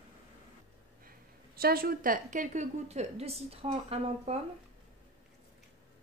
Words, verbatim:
J'ajoute quelques gouttes de citron à mon pomme.